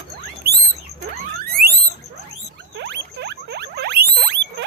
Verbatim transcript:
(no speech)